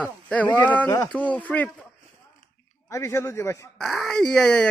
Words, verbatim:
One, two, three. Abi, saya lucu, Bas. Ah, iya, iya.